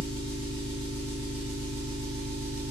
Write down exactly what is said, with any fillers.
(no speech)